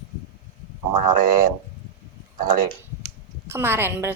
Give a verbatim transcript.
Kemarin tanggal Kemarin berarti